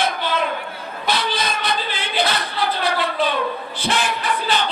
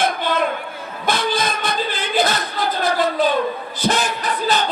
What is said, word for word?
বাংলার মাটিতে ইতিহাস রচনা করলো শেখ হাসিনা।